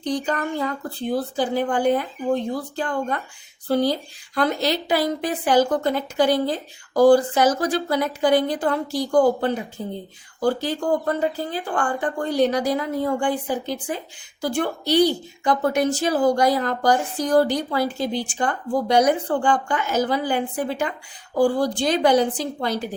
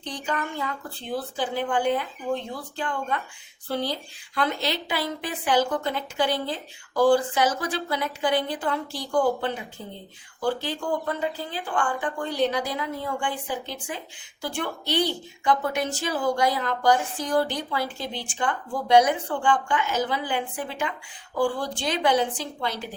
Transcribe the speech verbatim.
की का हम यहाँ कुछ यूज़ करने वाले हैं। वो यूज़ क्या होगा सुनिए। हम एक टाइम पे सेल को कनेक्ट करेंगे और सेल को जब कनेक्ट करेंगे तो हम की को ओपन रखेंगे और की को ओपन रखेंगे तो आर का कोई लेना देना नहीं होगा इस सर्किट से। तो जो ई का पोटेंशियल होगा यहाँ पर सी और डी पॉइंट के बीच का वो बैलेंस होगा आपका एल वन लेंथ से बेटा और वो जे बैलेंसिंग पॉइंट